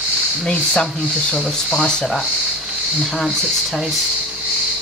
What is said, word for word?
needs something to sort of spice it up, enhance its taste.